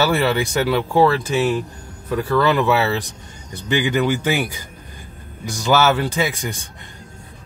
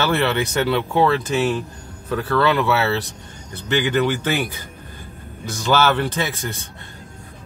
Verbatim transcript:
Tell y'all they setting up quarantine for the coronavirus. It's bigger than we think. This is live in Texas.